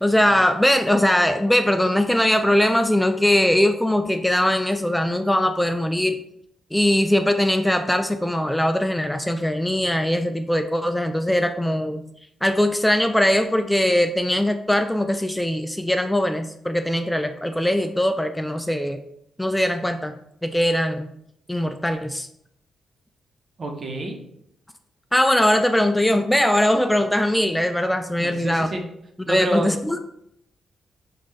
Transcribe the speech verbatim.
O sea, ve, o sea, ve, perdón, no es que no había problema, sino que ellos como que quedaban en eso, o sea, nunca van a poder morir y siempre tenían que adaptarse como a la otra generación que venía y ese tipo de cosas, entonces era como algo extraño para ellos porque tenían que actuar como que si se siguieran jóvenes, porque tenían que ir al, al colegio y todo para que no se, no se dieran cuenta de que eran inmortales. Ok. Ah, bueno, ahora te pregunto yo. Ve, ahora vos me preguntas a mí, es verdad, se me había Sí, sí, olvidado. sí. No No, había pero contestado.